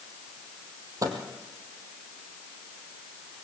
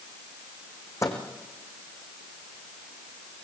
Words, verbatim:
(no speech)